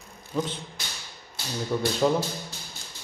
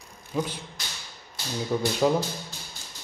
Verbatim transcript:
Ups, non mi copia sola.